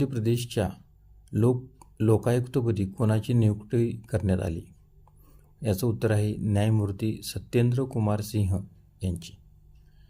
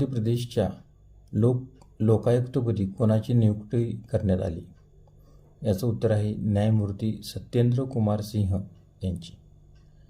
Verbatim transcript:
मध्य प्रदेशच्या लोक लोकायुक्तपदी कोणाची नियुक्ती करण्यात आली? याचं उत्तर आहे न्यायमूर्ती सत्येंद्र कुमार सिंह यांची.